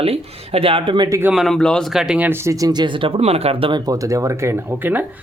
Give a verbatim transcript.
అది ఆటోమేటిక్గా మనం బ్లౌజ్ కటింగ్ అండ్ స్టిచ్చింగ్ చేసేటప్పుడు మనకు అర్థమైపోతుంది ఎవరికైనా. ఓకేనా?